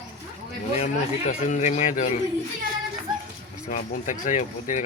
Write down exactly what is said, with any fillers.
Muna mo si Kasunri mga idol. Basta mabuntag sa'yo. Puti